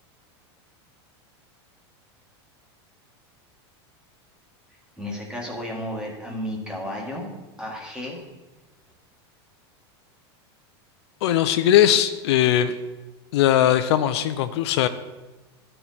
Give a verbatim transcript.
En ese caso voy a mover a mi caballo a G. Bueno, si querés, eh, la dejamos así inconclusa.